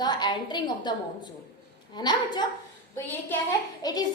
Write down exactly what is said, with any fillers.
The entering of the monsoon, है ना बच्चों। तो ये क्या है, इट इज